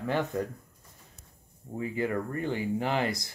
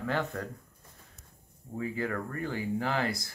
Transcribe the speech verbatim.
method, we get a really nice